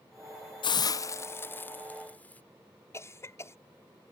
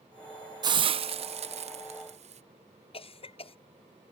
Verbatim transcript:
(no speech)